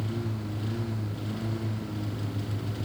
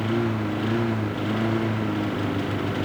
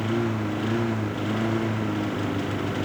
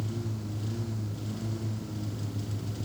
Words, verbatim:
(no speech)